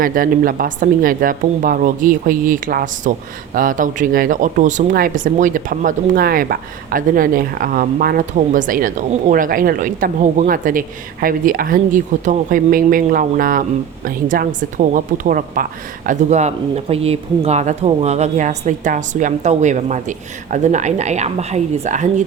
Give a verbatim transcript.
ꯉꯥꯏꯗ ꯅꯤꯝꯂꯥꯕꯥꯁ ꯇꯝꯃꯤꯉꯩꯗ ꯄꯨꯡ ꯕꯥꯔꯣꯒꯤ ꯑꯩꯈꯣꯏꯒꯤ ꯀ꯭ꯂꯥꯁꯇꯣ ꯇꯧꯗ꯭ꯔꯤꯉꯩꯗ ꯑꯣꯇꯣ ꯁꯨꯝ ꯉꯥꯏꯕꯁꯦ ꯃꯣꯏꯗ ꯐꯝꯃ ꯑꯗꯨꯝ ꯉꯥꯏꯌꯦꯕ ꯑꯗꯨꯅꯅꯦ ꯃꯥꯅ ꯊꯣꯡꯕꯁꯦ ꯑꯩꯅ ꯑꯗꯨꯝ ꯎꯔꯒ ꯑꯩꯅ ꯂꯣꯏ ꯇꯝꯍꯧꯕ ꯉꯥꯛꯇꯅꯦ ꯍꯥꯏꯕꯗꯤ ꯑꯍꯟꯒꯤ ꯈꯨꯊꯣꯡ ꯑꯩꯈꯣꯏ ꯃꯦꯡ ꯃꯦꯡ ꯂꯥꯎꯅ ꯍꯤꯟꯖꯥꯡꯁꯦ ꯊꯣꯡꯉ ꯄꯨꯊꯣꯔꯛꯄ ꯑꯗꯨꯒ ꯑꯩꯈꯣꯏꯒꯤ ꯐꯨꯡꯒꯥꯗ ꯊꯣꯡꯉꯒ ꯒ꯭ꯌꯥꯁ ꯂꯩꯇꯥꯁꯨ ꯌꯥꯝ ꯇꯧꯋꯦꯕ ꯃꯥꯗꯤ ꯑꯗꯨꯅ ꯑꯩꯅ ꯑꯌꯥꯝꯕ ꯍꯩꯔꯤꯁꯦ ꯑꯍꯟꯒꯤ